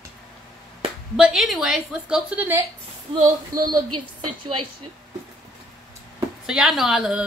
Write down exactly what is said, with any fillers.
But anyways, let's go to the next little, little, little gift situation. So y'all know I love